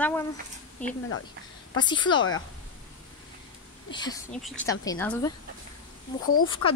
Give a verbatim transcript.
Znałem jej melodii. Passiflora. Nie przeczytam tej nazwy. Muchołówka